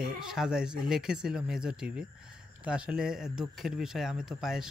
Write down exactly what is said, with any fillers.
সাজাই লিখেছিল মেজো টিভি। তো আসলে দুঃখের বিষয়, আমি তো পায়েস